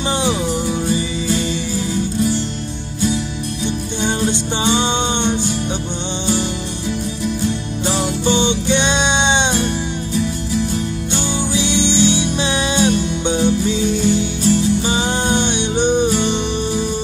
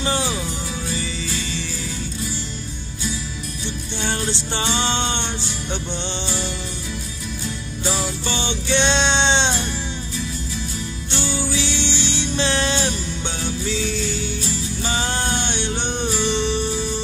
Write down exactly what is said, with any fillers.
to tell the stars above. Don't forget to remember me.